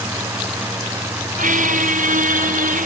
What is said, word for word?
(no speech)